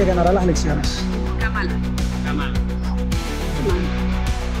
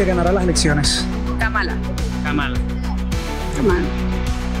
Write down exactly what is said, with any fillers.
que ganará las elecciones? Kamala. Kamala. Kamala.